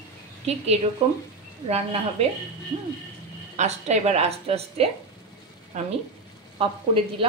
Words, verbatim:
ঠিক এরকম রান্না হবে। হুম আঁচটা এবার আস্তে আস্তে আমি অফ করে দিলাম।